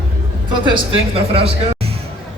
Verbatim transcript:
To też piękna fraszka.